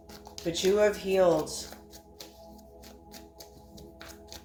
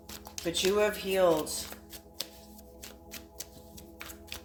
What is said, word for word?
But you have healed.